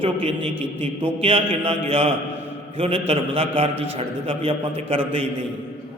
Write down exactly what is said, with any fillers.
ਚੌਕੀਨੀ ਕੀਤੀ, ਟੋਕਿਆ ਇੰਨਾ ਗਿਆ ਕਿ ਉਹਨੇ ਧਰਮ ਦਾ ਕਾਰਜ ਹੀ ਛੱਡ ਦਿੱਤਾ ਵੀ ਆਪਾਂ ਤਾਂ ਕਰਦੇ ਹੀ ਨਹੀਂ।